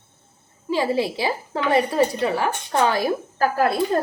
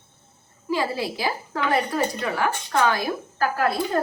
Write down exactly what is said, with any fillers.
ഇനി അതിലേക്ക് നമ്മൾ എടുത്തു വെച്ചിട്ടുള്ള കായും തക്കാളിയും